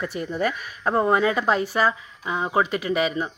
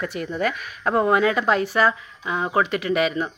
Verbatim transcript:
ഒക്കെ ചെയ്യുന്നത്. അപ്പോൾ മോനേട്ടൻ പൈസ കൊടുത്തിട്ടുണ്ടായിരുന്നു.